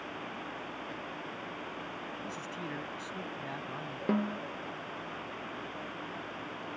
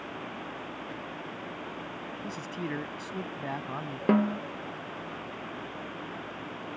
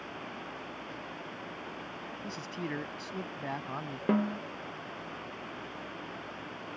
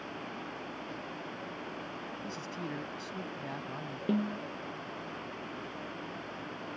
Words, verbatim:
Missus Teeter swooped back on me.